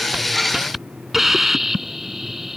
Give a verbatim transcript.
(no speech)